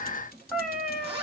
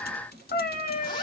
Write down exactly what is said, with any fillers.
(no speech)